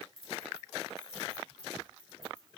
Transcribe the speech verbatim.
(no speech)